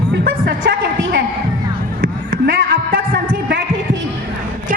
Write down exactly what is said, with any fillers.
बिल्कुल सच्चा कहती है। मैं अब तक समझी बैठी थी